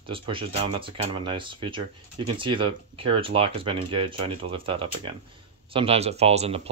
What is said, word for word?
this pushes down. That's a kind of a nice feature. You can see the carriage lock has been engaged, so I need to lift that up again. Sometimes it falls into place.